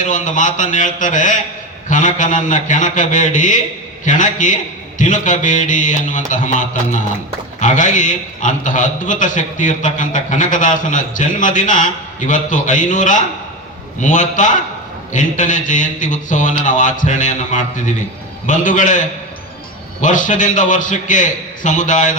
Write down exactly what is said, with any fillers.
ಒಂದು ಮಾತನ್ನು ಹೇಳ್ತಾರೆ, ಕನಕನನ್ನ ಕೆಣಕಬೇಡಿ, ಕೆಣಕಿ ತಿನುಕಬೇಡಿ ಅನ್ನುವಂತಹ ಮಾತನ್ನ. ಹಾಗಾಗಿ ಅಂತಹ ಅದ್ಭುತ ಶಕ್ತಿ ಇರ್ತಕ್ಕಂಥ ಕನಕದಾಸನ ಜನ್ಮದಿನ ಇವತ್ತು ಐನೂರ ಮೂವತ್ತ ಎಂಟನೇ ಜಯಂತಿ ಉತ್ಸವವನ್ನು ನಾವು ಆಚರಣೆಯನ್ನು ಮಾಡ್ತಿದ್ದೀವಿ. ಬಂಧುಗಳೇ, ವರ್ಷದಿಂದ ವರ್ಷಕ್ಕೆ ಸಮುದಾಯದ